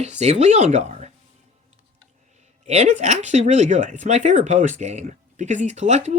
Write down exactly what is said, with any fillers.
Save Leongar. And it's actually really good. It's my favorite post game, because he's collectible